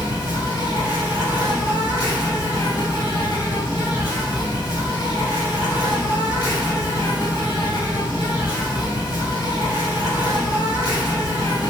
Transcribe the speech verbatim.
(no speech)